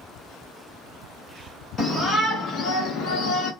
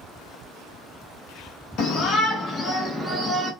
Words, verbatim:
(no speech)